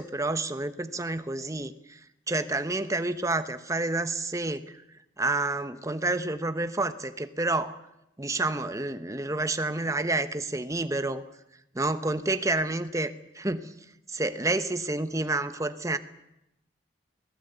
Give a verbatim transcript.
però ci sono le persone così, cioè talmente abituate a fare da sé, a contare sulle proprie forze, che però, diciamo, il rovescio della medaglia è che sei libero, no? Con te chiaramente se lei si sentiva forse